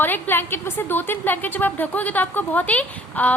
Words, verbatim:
और एक ब्लैंकेट में से दो तीन ब्लैंकेट जब आप ढकोगे तो आपको बहुत ही